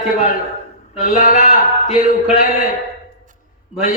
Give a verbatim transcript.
बाळ प्रल्हादा तेल उखळायलंय.